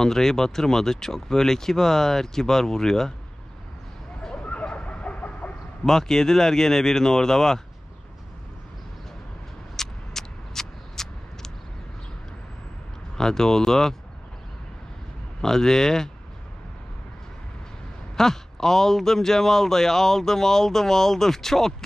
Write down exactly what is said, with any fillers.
Andra'yı batırmadı. Çok böyle kibar kibar vuruyor. Bak yediler gene birini orada bak. Hadi oğlum. Hadi. Hah, aldım Cemal dayı. Aldım aldım aldım. Çok